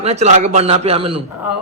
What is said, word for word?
ਮੈਂ ਚਲਾਕ ਬਣਨਾ ਪਿਆ ਮੈਨੂੰ।